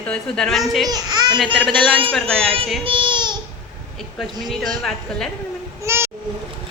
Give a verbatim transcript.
તો સુધારવાનું છે અને અત્યારે બધા લંચ પર ગયા છે. એક જ મિનિટ હવે વાત કરી લે.